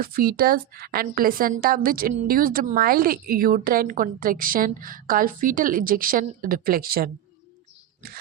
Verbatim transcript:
fetus and placenta, which induced mild uterine contraction called fetal ejection reflection.